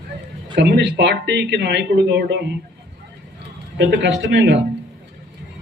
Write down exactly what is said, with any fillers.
Communist పార్టీకి నాయకుడు కావడం పెద్ద కష్టమేం కాదు.